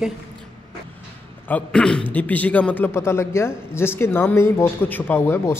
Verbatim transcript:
okay, अब DPC का मतलब पता लग गया, जिसके नाम में ही बहुत कुछ छुपा हुआ है, बहुत